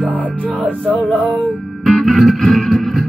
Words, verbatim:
God, so long.